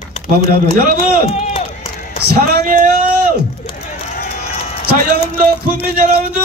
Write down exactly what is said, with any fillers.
마무리하도록. 여러분 사랑해요. 자, 영도 국민 여러분들.